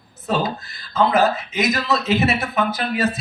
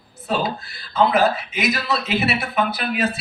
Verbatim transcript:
so আমরা এই জন্য এখানে একটা ফাংশন নিয়ে আসছি